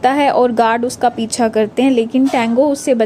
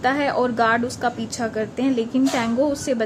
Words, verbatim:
है और गार्ड उसका पीछा करते हैं, लेकिन टैंगो उससे